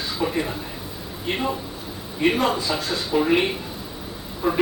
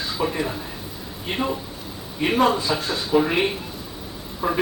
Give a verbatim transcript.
ಕೊಟ್ಟಿದ್ದಾನೆ. ಇದು ಇನ್ನೊಂದು ಸಕ್ಸಸ್ಫುಲ್ಲಿ